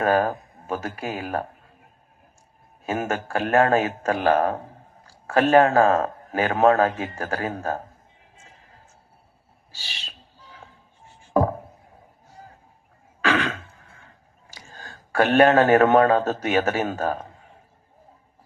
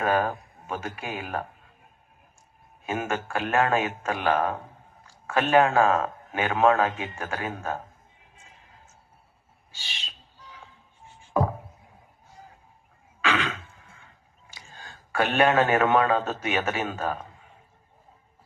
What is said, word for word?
ಬದುಕೇ ಇಲ್ಲ. ಹಿಂದ ಕಲ್ಯಾಣ ಇತ್ತಲ್ಲ, ಕಲ್ಯಾಣ ನಿರ್ಮಾಣ ಆಗಿದ್ದರಿಂದ ಕಲ್ಯಾಣ ನಿರ್ಮಾಣ ಆದದ್ದು ಎದರಿಂದ?